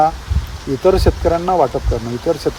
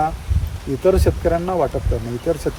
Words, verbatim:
इतर शेतकऱ्यांना वाटप करणं, इतर शेतकऱ्यांना